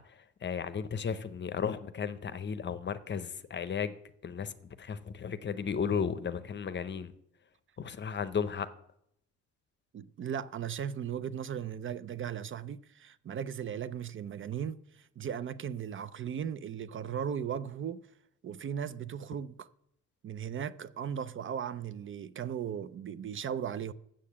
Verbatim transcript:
آه، يعني انت شايف اني اروح مكان تأهيل او مركز علاج الناس بتخاف من الفكرة دي، بيقولوا ده مكان مجانين، وبصراحة عندهم حق. لا، انا شايف من وجهة نظري ان ده ده جهل يا صاحبي. مراكز العلاج مش للمجانين، دي اماكن للعاقلين اللي قرروا يواجهوا. وفي ناس بتخرج من هناك انضف واوعى من اللي كانوا بي- بيشاوروا عليهم.